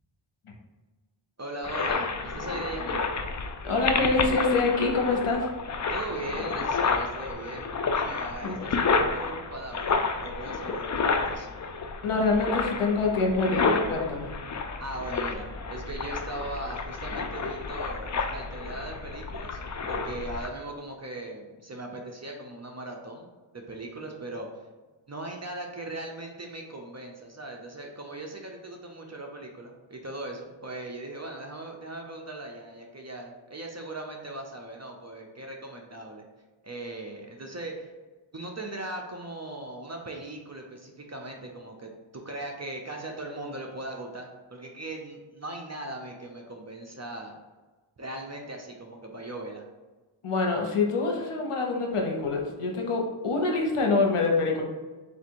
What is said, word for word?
Hola, hola, ¿estás ahí leyendo? Hola, Kelly, sí estoy aquí, ¿cómo estás? Todo bien, gracias a Dios, todo bien. Dime, ah, ¿estás un poco ocupada ahora o puedes hablar unos minutos? No, realmente sí tengo tiempo libre, cuéntame. Ah, bueno, mira, es que yo estaba justamente viendo la cartelera de películas porque ahora mismo como que se me apetecía como una maratón de películas, pero no hay nada que realmente me convenza, ¿sabes? Entonces, como yo sé que a ti te gustan mucho las películas y todo eso, pues yo dije, bueno, déjame, déjame preguntarle a ella, ya que ella, ella seguramente va a saber, ¿no? Pues qué recomendable. Eh, entonces, ¿tú no tendrás como una película específicamente como que tú creas que casi a todo el mundo le pueda gustar? Porque es que n- no hay nada a mí que me convenza realmente así como que para yo verla. Bueno, si tú vas a hacer un maratón de películas, yo tengo una lista enorme de películas.